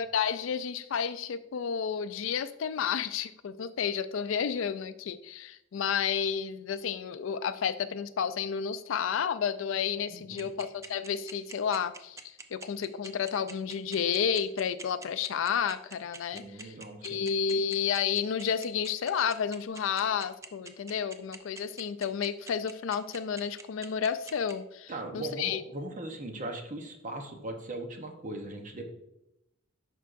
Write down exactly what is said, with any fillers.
Na verdade, a gente faz, tipo, dias temáticos. Não sei, já tô viajando aqui. Mas, assim, o- a festa principal saindo no sábado, aí nesse dia eu posso até ver se, sei lá, eu consigo contratar algum D J pra ir lá pra chácara, né? Sim, então, sim. E aí no dia seguinte, sei lá, faz um churrasco, entendeu? Alguma coisa assim. Então meio que faz o final de semana de comemoração. Tá, Não bom, vamos, sei. vamos fazer o seguinte, eu acho que o espaço pode ser a última coisa. A gente